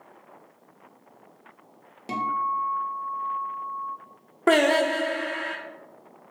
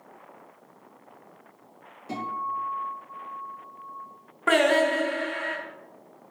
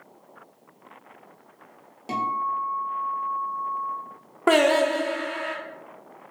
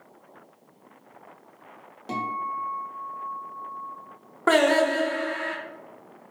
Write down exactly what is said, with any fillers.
(no speech)